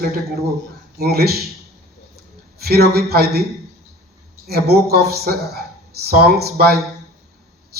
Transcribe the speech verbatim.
Translated into English. Firogi Faidi, a book of songs by